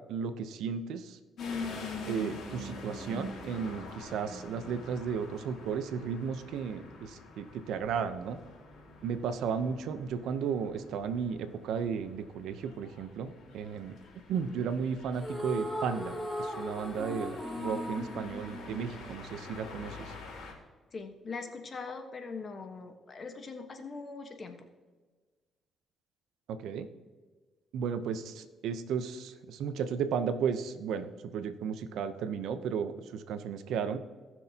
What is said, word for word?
lo que sientes, eh, tu situación en quizás las letras de otros autores y ritmos que, es- que, que te agradan, ¿no? Me pasaba mucho, yo cuando estaba en mi época de, de colegio, por ejemplo, em, yo era muy fanático de Panda, que es una banda de rock en español de México, no sé si la conoces. Sí, la he escuchado, pero no, la escuché hace mucho tiempo. Ok. Bueno, pues estos, estos muchachos de Panda, pues bueno, su proyecto musical terminó, pero sus canciones quedaron.